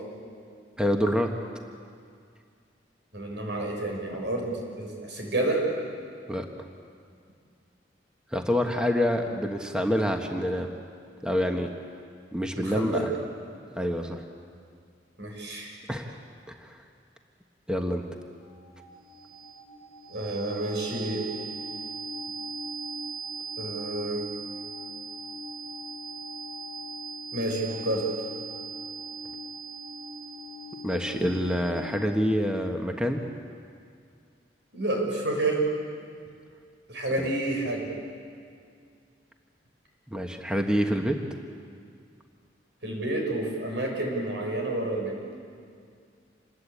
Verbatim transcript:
ايوه درات. احنا بننام على ايه تاني؟ على الارض. السجادة. لا، يعتبر حاجة بنستعملها عشان ننام، او يعني مش بننام مخدة. عليه. ايوه صح. ماشي. يلا انت. آه ماشي. آه ماشي فكرت. ماشي، الحاجة دي آه، مكان. لا مش مكان. الحاجة دي حاجة. ماشي، الحاجة دي في البيت. في البيت وفي أماكن معينة بره البيت.